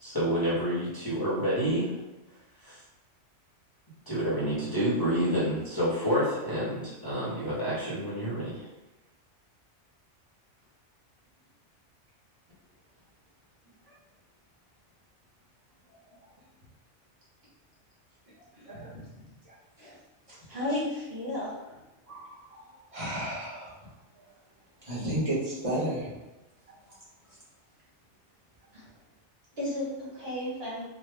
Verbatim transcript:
So whenever you two are ready, do whatever you need to do, breathe and so forth, and um, you have action when you're ready. How do you feel? I think it's better. Is it okay if I